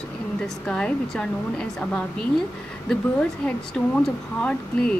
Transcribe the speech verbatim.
in the sky which are known as ababil. The birds had stones of hard clay